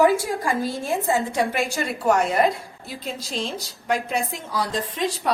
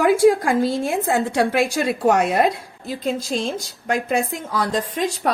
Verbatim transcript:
According to your convenience and the temperature required, you can change by pressing on the fridge power